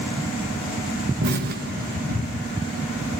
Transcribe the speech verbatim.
(no speech)